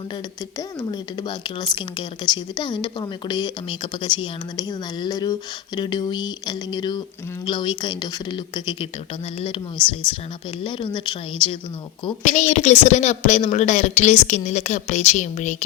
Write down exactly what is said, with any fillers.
കൊണ്ട് എടുത്തിട്ട് നമ്മൾ ഇട്ടിട്ട് ബാക്കിയുള്ള സ്കിൻ കെയർ ഒക്കെ ചെയ്തിട്ട് അതിൻ്റെ പുറമെ കൂടി മേക്കപ്പ് ഒക്കെ ചെയ്യുകയാണെന്നുണ്ടെങ്കിൽ ഇത് നല്ലൊരു ഒരു ഡ്യൂയി അല്ലെങ്കിൽ ഒരു ഗ്ലോയി കൈൻഡ് ഓഫ് ഒരു ലുക്കൊക്കെ കിട്ടും കേട്ടോ. നല്ലൊരു മോയ്സ്ചറൈസറാണ്. അപ്പോൾ എല്ലാവരും ഒന്ന് ട്രൈ ചെയ്ത് നോക്കൂ. പിന്നെ ഈ ഒരു ഗ്ലിസറിൻ അപ്ലൈ നമ്മൾ ഡയറക്റ്റ്ലി സ്കിന്നിലൊക്കെ അപ്ലൈ ചെയ്യുമ്പോഴേക്കും